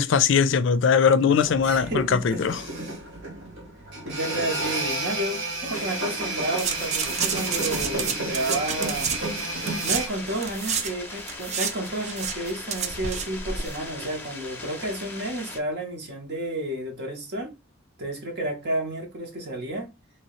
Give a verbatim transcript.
paciencia, pero estaba esperando una semana por el capítulo. Con todos los que he visto han sido así por semana, o sea, cuando creo que hace un mes estaba la emisión de Doctor Stone, entonces creo que era cada miércoles que salía,